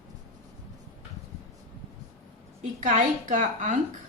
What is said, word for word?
इकाई का अंक